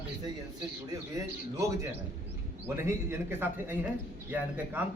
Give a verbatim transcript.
जैसे इनसे जुड़े हुए लोग जो हैं वो नहीं इनके साथ आई हैं या इनके काम